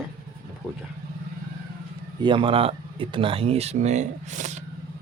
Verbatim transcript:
भूजा। ये हमारा इतना ही इसमें